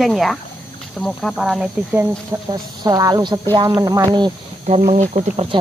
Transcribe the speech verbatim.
Ya, semoga para netizen selalu setia menemani dan mengikuti perjalanan